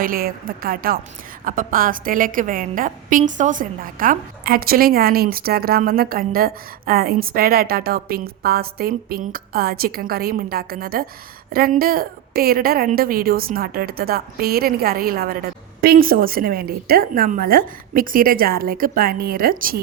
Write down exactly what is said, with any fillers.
Oil വെക്കാം കേട്ടോ. അപ്പോൾ പാസ്തയിലേക്ക് വേണ്ട പിങ്ക് സോസ് ഉണ്ടാക്കാം. ആക്ച്വലി ഞാൻ ഇൻസ്റ്റാഗ്രാമിൽ നിന്ന് കണ്ട് ഇൻസ്പയർഡ് ആയിട്ടാട്ടോ പിങ്ക് പാസ്തയും പിങ്ക് ചിക്കൻ കറിയും ഉണ്ടാക്കുന്നത്. രണ്ട് പേരുടെ രണ്ട് വീഡിയോസ് നാട്ടോ എടുത്തതാണ്. പേരെനിക്കറിയില്ല അവരുടെ. പിങ്ക് സോസിന് വേണ്ടിയിട്ട് നമ്മൾ മിക്സിയുടെ ജാറിലേക്ക് പനീർ, ചീസ്